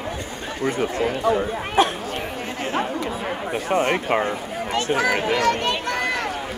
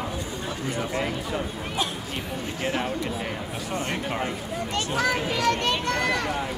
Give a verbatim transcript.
Where's the phone start? I saw a car sitting right there.